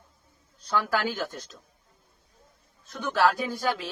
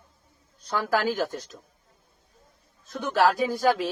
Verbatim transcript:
সন্তানই যথেষ্ট। শুধু গার্জেন হিসাবে